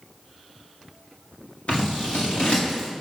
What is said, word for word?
(no speech)